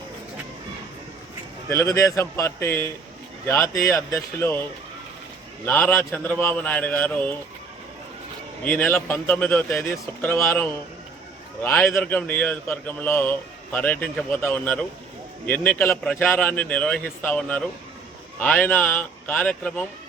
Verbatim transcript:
Telugu Desam party జాతీయ అధ్యక్షులు నారా చంద్రబాబు నాయుడు గారు ఈ నెల పంతొమ్మిదవ తేదీ శుక్రవారం రాయదుర్గం నియోజకవర్గంలో పర్యటించబోతూ ఉన్నారు. ఎన్నికల ప్రచారాన్ని నిర్వహిస్తూ ఉన్నారు. ఆయన కార్యక్రమం